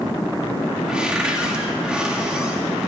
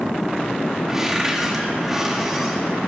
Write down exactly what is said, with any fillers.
(no speech)